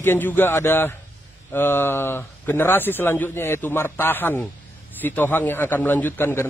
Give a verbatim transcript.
Kemudian juga ada uh, generasi selanjutnya yaitu Martahan Sitohang yang akan melanjutkan generasi